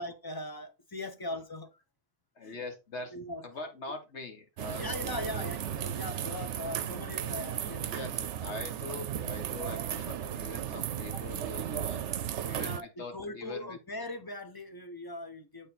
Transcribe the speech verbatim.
like uh, C S K also. Yes, that's but not me. Uh, Yeah, yeah, yeah, yeah. Yeah, so, uh, so many, yes, I do. I do experience some people uh, even uh, it without told even to with very badly. Uh, yeah, you give